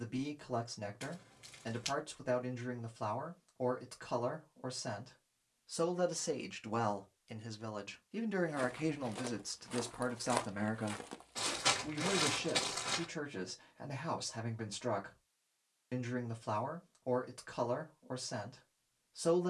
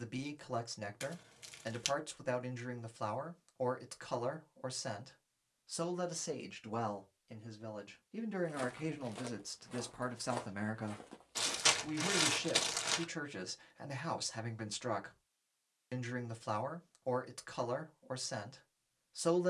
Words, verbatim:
The bee collects nectar and departs without injuring the flower, or its color, or scent. So let a sage dwell in his village. Even during our occasional visits to this part of South America, we heard of ships, two churches, and a house having been struck, injuring the flower, or its color, or scent. So let